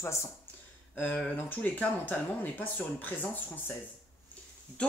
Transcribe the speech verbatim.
toute façon. Euh, dans tous les cas, mentalement, on n'est pas sur une présence française.